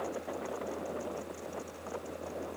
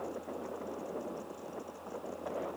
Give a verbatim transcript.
(no speech)